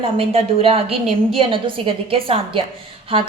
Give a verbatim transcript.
ನಮ್ಮಿಂದ ದೂರ ಆಗಿ ನೆಮ್ಮದಿ ಅನ್ನೋದು ಸಿಗೋದಕ್ಕೆ ಸಾಧ್ಯ. ಹಾಗೆ